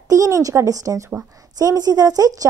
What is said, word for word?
तीन इंच का डिस्टेंस हुआ। सेम इसी तरह से